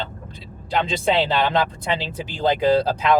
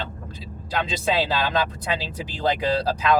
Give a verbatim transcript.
I'm just saying that. I'm not pretending to be like a, a Palestinian